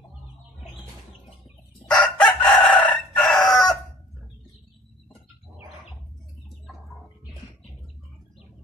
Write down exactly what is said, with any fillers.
(no speech)